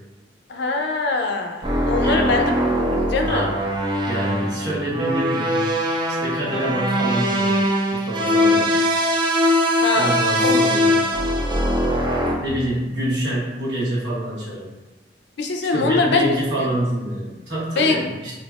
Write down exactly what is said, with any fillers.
Ha, onları ben de buldum canım. Yani şöyle bir işte kadere bakalım. Ha. Ne bileyim Gülşen bu gece falan açarım. Bir şey söyleyeyim mi? Onları ben... Benimki falan dinlerim. Tabii tabii. Benim...